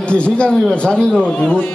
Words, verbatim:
veinticinc aniversari de los tributs.